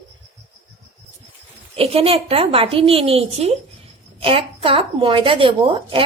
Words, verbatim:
এখানে একটা বাটি নিয়ে নিয়েছি, এক কাপ ময়দা দেব,